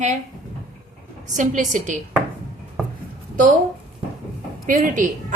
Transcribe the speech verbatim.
है सिंप्लिसिटी, तो प्योरिटी